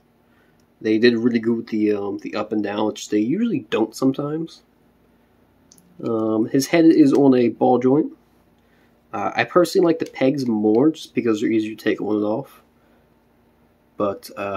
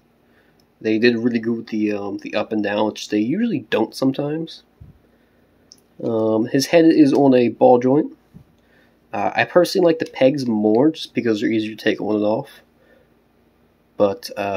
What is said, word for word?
They did really good with the um, the up and down, which they usually don't sometimes. Um, his head is on a ball joint. Uh, I personally like the pegs more, just because they're easier to take on and off. But uh,